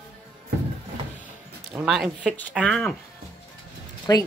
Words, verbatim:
My fixed arm. Clean